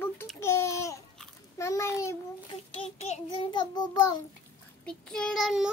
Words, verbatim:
Bukit. Mama ibu pikir tentang bobong. Pikiranmu.